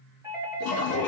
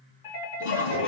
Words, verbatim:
(no speech)